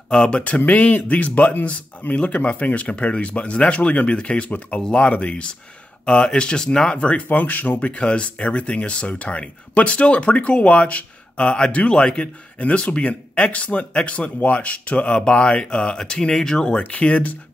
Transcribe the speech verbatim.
Uh, but to me, these buttons, I mean, look at my fingers compared to these buttons. And that's really going to be the case with a lot of these. Uh, it's just not very functional because everything is so tiny. But still a pretty cool watch. Uh, I do like it. And this will be an excellent, excellent watch to uh, buy uh, a teenager or a kid